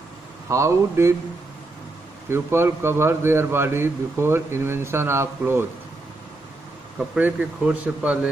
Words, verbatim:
How did people cover their body before invention of clothes? कपड़े की खोज से पहले